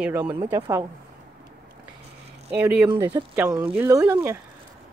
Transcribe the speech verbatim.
nhiều rồi mình mới cho phân. Eo điêm thì thích trồng dưới lưới lắm nha.